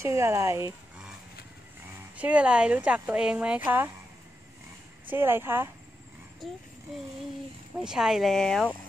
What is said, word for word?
ชื่ออะไรชื่ออะไรรู้จักตัวเองไหมคะชื่ออะไรคะไม่ใช่แล้ว